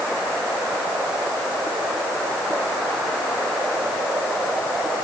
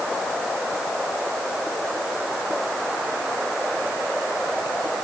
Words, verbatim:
(no speech)